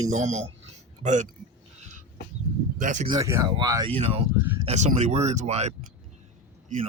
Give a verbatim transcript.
normal. But that's exactly how, why, you know, in so many words, why, you know,